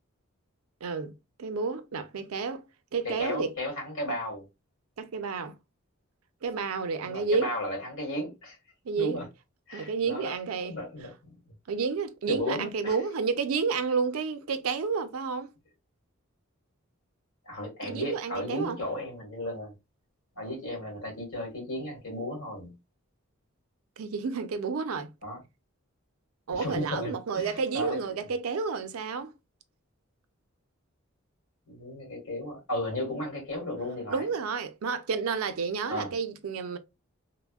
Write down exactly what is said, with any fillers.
Ừ, cái búa đập cái kéo. Cái Cái kéo kéo thì kéo thắng cái bao. cắt cái bao. Cái bao thì ăn Đúng cái rồi, cái giếng. bao là lại thắng cái giếng. Cái Đúng giếng. rồi. À, cái giếng thì Đó. ăn cây. Đó, đó. Ở giếng á, Cái giếng là búa. ăn cây búa, hình như cái giếng ăn luôn cái cây kéo rồi phải không? Ở Cái em giếng có biết ăn cây ở kéo dưới không? chỗ em mình như là ở dưới chỗ em là người ta chỉ chơi cái giếng ăn cái búa thôi. Cái giếng ăn cây búa thôi. Đó. Ủa rồi Đúng lỡ rồi. một người ra cái giếng, một Rồi người ra cây kéo rồi sao? cái cái kéo á. Ừ hình như cũng ăn cái kéo được luôn thì Đúng phải. rồi, mà cho nên là chị nhớ là Ừ. cái